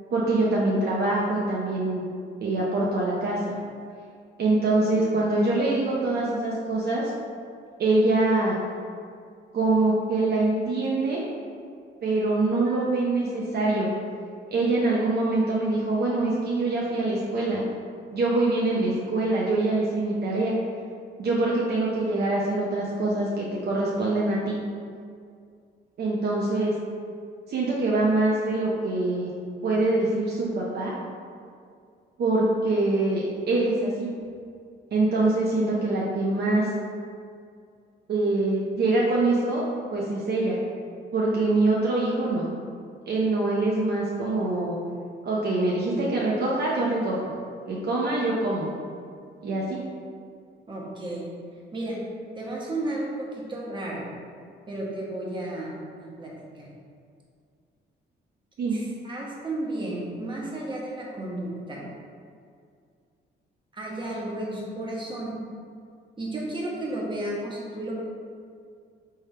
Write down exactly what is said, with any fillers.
porque yo también trabajo y también, eh, aporto a la casa. Entonces, cuando yo le digo todas esas cosas, ella como que la entiende, pero no lo ve necesario. Ella en algún momento me dijo: "Bueno, es que yo ya fui a la escuela, yo voy bien en la escuela, yo ya hice mi tarea, yo por qué tengo que llegar a hacer otras cosas que te corresponden a ti". Entonces, siento que va más de lo que puede decir su papá, porque él es así. Entonces, siento que la que más, eh, llega con eso, pues es ella, porque mi otro hijo no. Él no, él es más como: "Okey, me dijiste que recoja, yo recojo, que coma, yo como", y así. Okey. Mira, te va a sonar un poquito raro, pero te voy a a platicar. Dime. Quizás también, más allá de la conducta, hay algo en su corazón, y yo quiero que lo veamos y tú lo